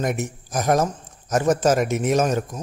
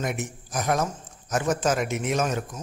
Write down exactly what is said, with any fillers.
அடி அகலம், அறுபத்தாறு அடி நீளம் இருக்கும்.